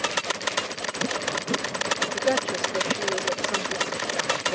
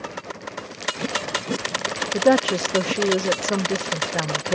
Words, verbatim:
The Duchess thought she was at some distance down the